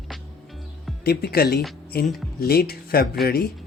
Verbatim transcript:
Typically in late February